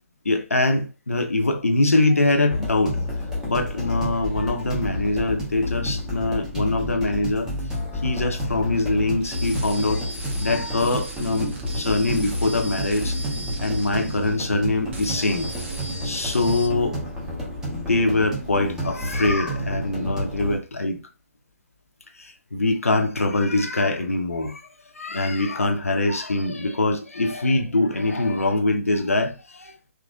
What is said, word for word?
Yeah, and uh, even initially they had a doubt, but uh, one of the manager, they just uh, one of the manager, he just from his links he found out that her um, surname before the marriage and my current surname is same. So they were quite afraid, and uh, they were like, we can't trouble this guy anymore, and we can't harass him, because if we do anything wrong with this guy,